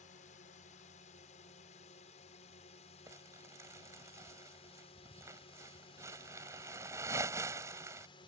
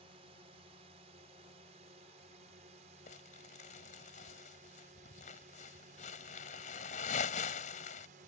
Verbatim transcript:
(no speech)